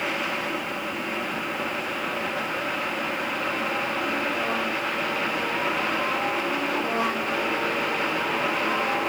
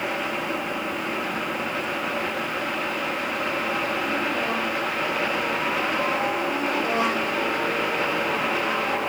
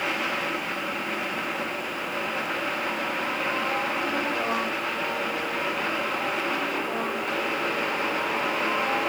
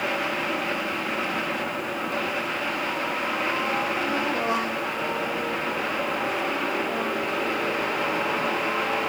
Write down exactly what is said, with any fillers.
(no speech)